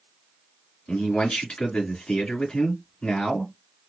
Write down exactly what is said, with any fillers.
And he wants you to go to the theater with him now?